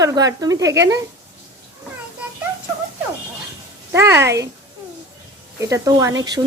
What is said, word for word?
তোর ঘর তুমি থেকে নে। তাই এটা তো অনেক সুন্দর।